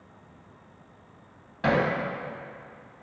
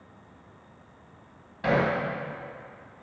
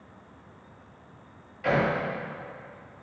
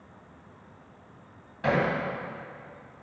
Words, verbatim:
(no speech)